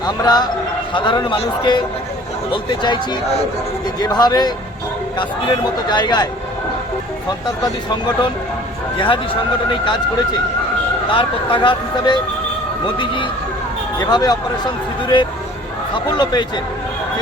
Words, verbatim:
আমরা সাধারণ মানুষকে বলতে চাইছি যে যেভাবে কাশ্মীরের মতো জায়গায় সন্ত্রাসবাদী সংগঠন জেহাদি সংগঠন এই কাজ করেছে তার প্রত্যাঘাত হিসাবে মোদিজি যেভাবে অপারেশন সিঁদুরের সাফল্য পেয়েছেন